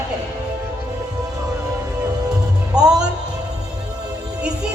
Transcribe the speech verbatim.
और इसी